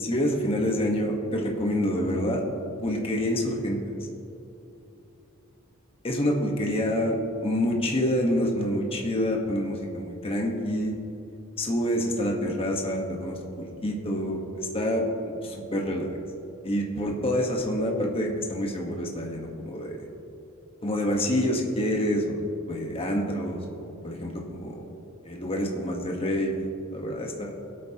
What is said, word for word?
Si vienes a finales de año, te recomiendo de verdad Pulquería Insurgentes. Es una pulquería muy chida, en una zona muy chida, ponen música muy tranqui, subes, está la terraza, te tomas tu pulquito, está súper relax. Y por toda esa zona, aparte de que está muy seguro, está lleno como de, como de barcillos si quieres, o de antros, o, por ejemplo, como eh, lugares con más de rave, la verdad está